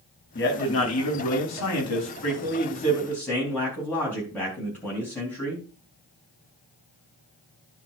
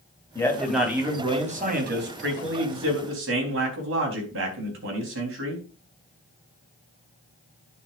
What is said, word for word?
Yet did not even brilliant scientists frequently exhibit the same lack of logic back in the twentieth century?